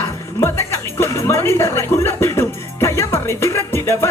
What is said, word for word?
மதங்களை கொண்டு மனிதரை குழப்பிடும் கயவரை விரட்டிட